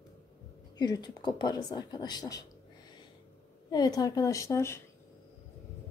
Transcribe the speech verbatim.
yürütüp koparırız arkadaşlar. Evet arkadaşlar.